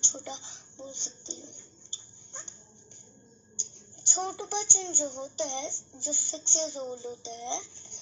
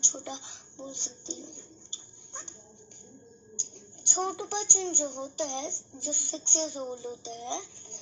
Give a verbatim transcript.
छोटा बोल सकती हूँ। छोटू बच्चन जो होता है, जो सिक्स इयर्स ओल्ड होता है,